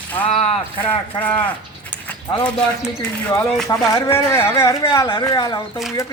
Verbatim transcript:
હા ખરા ખરા હાલો દસ નીકળી ગયો હાલો સાબા હરવે હરવે હવે હરવે હાલ હરવે હાલ તો હું એક